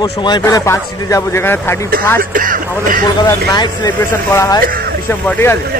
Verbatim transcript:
সময় পেলে পার্ক স্ট্রিটে যাবো, যেখানে থার্টি ফার্স্ট আমাদের কলকাতার নাইট সেলিব্রেশন করা হয় ডিসেম্বর, ঠিক আছে।